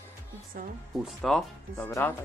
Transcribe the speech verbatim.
I co? Pusto, dobra.